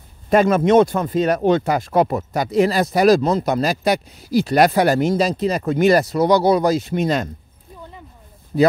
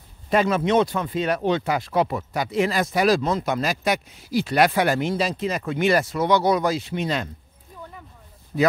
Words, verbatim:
Tegnap nyolcvan féle oltást kapott. Tehát én ezt előbb mondtam nektek, itt lefele mindenkinek, hogy mi lesz lovagolva és mi nem.